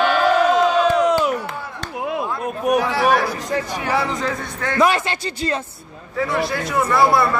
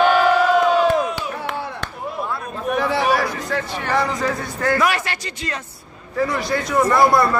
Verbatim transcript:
sete anos de existência. Não, é sete dias. Tendo gente ou não, mano.